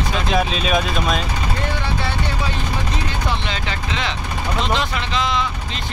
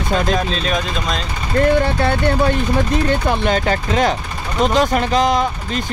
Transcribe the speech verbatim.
यार ले लेगा जो जमाए कहते हैं भाई इसमें धीरे चल रहा है ट्रैक्टर तो दसन का भी